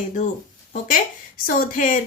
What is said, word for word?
లేదు. Okay, so there